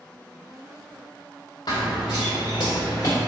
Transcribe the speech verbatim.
(no speech)